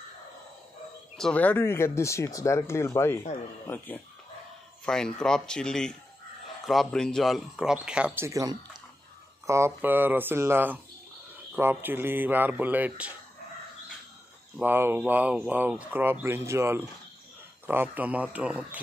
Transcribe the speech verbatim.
So where do you get these seeds? Directly you'll buy? Okay. Fine. Crop chili, crop brinjal, crop capsicum, crop uh, rosella, crop chili, ware bullet. Wow, wow, wow. Crop brinjal, crop tomato. Okay.